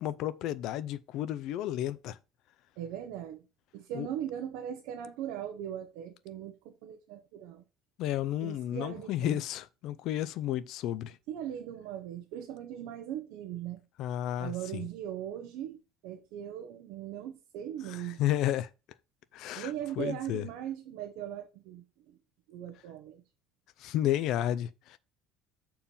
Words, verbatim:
uma propriedade de cura violenta. É verdade. E se eu não me engano, parece que é natural, viu? Até que tem muito componente natural. É, eu não, não conheço, não conheço muito sobre. Tinha lido uma vez, principalmente os mais antigos, né? Ah, Agora, sim. os de hoje é que eu não sei mesmo. É, Nem as pois viagens é, mais meteorológicas do, do atualmente. nem arde.